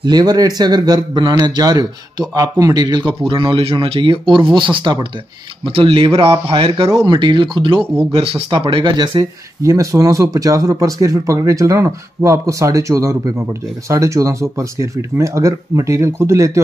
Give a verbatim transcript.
Labour rate से अगर घर बनाने जा रहे हो तो आपको मटेरियल का पूरा नॉलेज होना चाहिए और वो सस्ता पड़ता है। मतलब लेबर आप हायर करो, मटेरियल खुद लो, वो घर सस्ता पड़ेगा। जैसे ये मैं सोलह सौ पचास रुपये पर स्क्वायर फीट पकड़ के चल रहा हूँ ना, वो आपको साढ़े चौदह रुपये में पड़ जाएगा, साढ़े चौदह सौ पर स्क्वायर फीट में अगर मटेरियल खुद लेते हो।